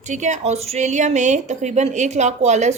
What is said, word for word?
ठीक है। ऑस्ट्रेलिया में तकरीबन एक लाख कोआलास